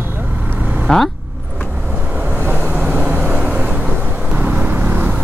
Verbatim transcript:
Hah?